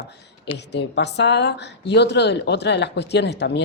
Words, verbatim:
este, pasada. Y otro de, otra de las cuestiones también